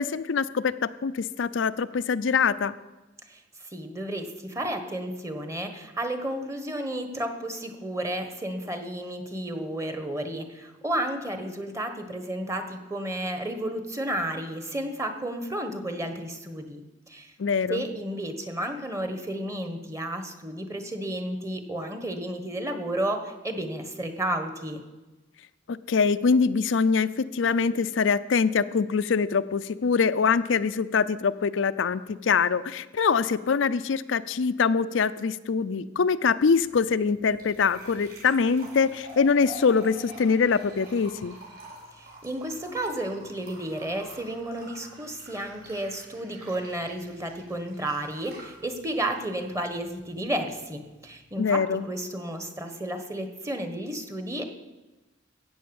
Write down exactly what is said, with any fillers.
esempio una scoperta appunto è stata troppo esagerata? Sì, dovresti fare attenzione alle conclusioni troppo sicure, senza limiti o errori, o anche a risultati presentati come rivoluzionari, senza confronto con gli altri studi. Se Vero? invece mancano riferimenti a studi precedenti o anche ai limiti del lavoro, è bene essere cauti. Ok, quindi bisogna effettivamente stare attenti a conclusioni troppo sicure o anche a risultati troppo eclatanti, chiaro. Però se poi una ricerca cita molti altri studi, come capisco se li interpreta correttamente e non è solo per sostenere la propria tesi? In questo caso è utile vedere se vengono discussi anche studi con risultati contrari e spiegati eventuali esiti diversi. Infatti Vero? questo mostra se la selezione degli studi